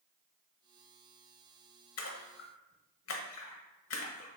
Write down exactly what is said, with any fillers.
(no speech)